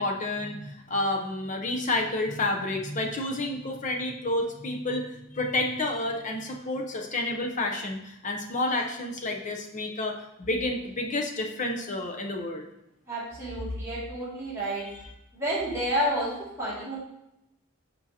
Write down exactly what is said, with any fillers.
cotton, um, recycled fabrics. By choosing eco-friendly clothes, people protect the earth and support sustainable fashion. And small actions like this make a big biggest difference uh, in the world. Absolutely, you're totally right. When there are also funny